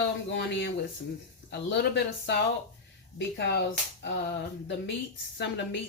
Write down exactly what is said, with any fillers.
I'm going in with some a little bit of salt because uh, the meats, some of the meats